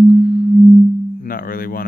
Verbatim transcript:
not really want